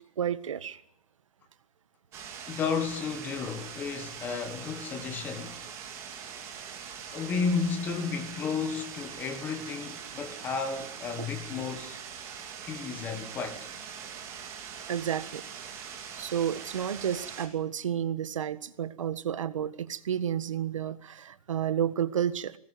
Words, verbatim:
quieter. Dorsudiro is a good suggestion. We would still be close to everything but have a bit more peace and quiet. Exactly. So it's not just about seeing the sights, but also about experiencing the uh, local culture.